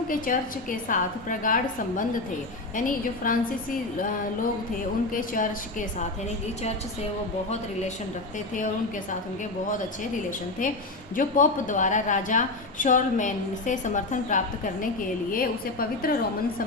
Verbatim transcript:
के चर्च के साथ प्रगाढ़ संबंध थे, यानी जो फ्रांसीसी लोग थे उनके चर्च के साथ, यानी कि चर्च से वो बहुत रिलेशन रखते थे और उनके साथ उनके बहुत अच्छे रिलेशन थे, जो पोप द्वारा राजा शॉर्लमेन से समर्थन प्राप्त करने के लिए उसे पवित्र रोमन